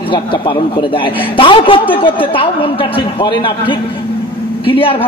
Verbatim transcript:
রাতটা পালন করে দেয়। তাও করতে করতে তাও মনটা ঠিক ভরে না, ঠিক ক্লিয়ার